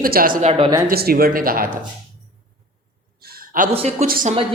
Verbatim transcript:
पचास हजार डॉलर हैं जो स्टीवर्ट ने कहा था। अब उसे कुछ समझ